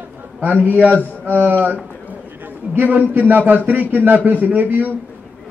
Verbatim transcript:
and he has uh, given kidnappers three kidnappings in A B U.